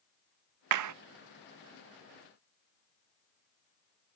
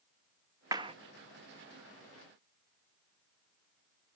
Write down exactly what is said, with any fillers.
(no speech)